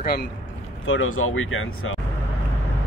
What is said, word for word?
Come photos all weekend, so.